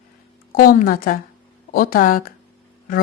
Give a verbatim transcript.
комната, отак,